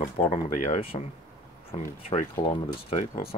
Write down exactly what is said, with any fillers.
the bottom of the ocean from three kilometers deep or something.